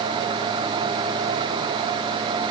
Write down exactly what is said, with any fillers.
(no speech)